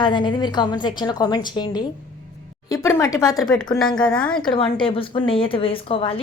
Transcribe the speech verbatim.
అదనేది మీరు కామెంట్ సెక్షన్లో కామెంట్ చేయండి. ఇప్పుడు మట్టి పాత్ర పెట్టుకున్నాం కదా, ఇక్కడ వన్ టేబుల్ స్పూన్ నెయ్యి అయితే వేసుకోవాలి.